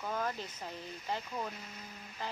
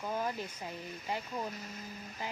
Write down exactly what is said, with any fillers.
có để sấy tai khôn tai